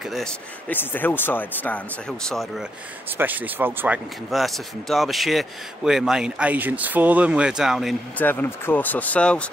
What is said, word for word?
Look at this. This is the Hillside stand. So Hillside are a specialist Volkswagen converter from Derbyshire. We're main agents for them. We're down in Devon, of course, ourselves.